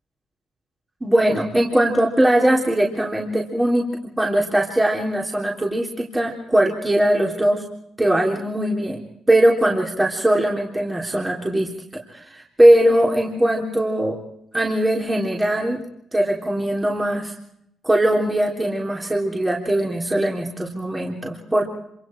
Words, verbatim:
Bueno, en cuanto a playas directamente única, cuando estás ya en la zona turística, cualquiera de los dos te va a ir muy bien, pero cuando estás solamente en la zona turística. Pero en cuanto a nivel general, te recomiendo más Colombia, tiene más seguridad que Venezuela en estos momentos. Por